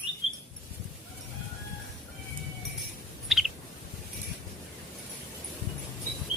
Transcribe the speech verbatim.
(no speech)